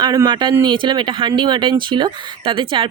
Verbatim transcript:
আর mutton নিয়েছিলাম, এটা handi mutton ছিল, তাতে চার